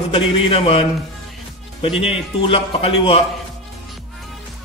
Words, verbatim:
Sa daliri naman, pwede niya itulak pa kaliwa